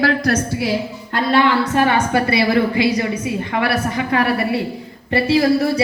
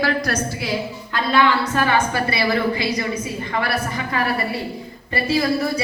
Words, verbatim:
ಟ್ರಸ್ಟ್ಗೆ ಅಲ್ಲಾ ಅನ್ಸಾರ್ ಆಸ್ಪತ್ರೆಯವರು ಕೈ ಜೋಡಿಸಿ ಅವರ ಸಹಕಾರದಲ್ಲಿ ಪ್ರತಿಯೊಂದು